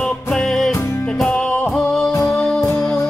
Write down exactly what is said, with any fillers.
place to go home.